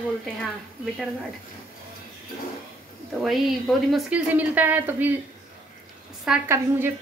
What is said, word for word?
बोलते हैं, हाँ बिटर गार्ड, तो वही बहुत ही मुश्किल से मिलता है। तो फिर साग का भी मुझे